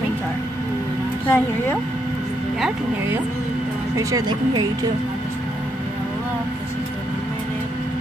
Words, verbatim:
Car. Can I hear you? Yeah, I can hear you. Pretty sure they can hear you too.